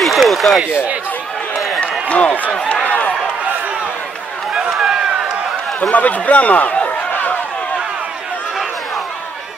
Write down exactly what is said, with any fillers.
I tu, tak jest. No. To ma być brama.